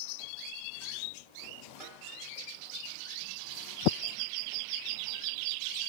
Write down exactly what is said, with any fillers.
(no speech)